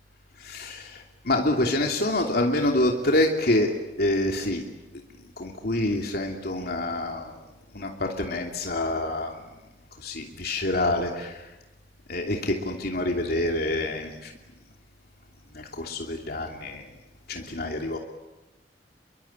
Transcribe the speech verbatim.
Ma dunque ce ne sono almeno due o tre che eh, sì, con cui sento una, un'appartenenza così viscerale eh, e che continuo a rivedere nel corso degli anni, centinaia di volte.